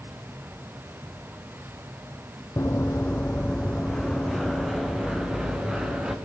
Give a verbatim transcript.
(no speech)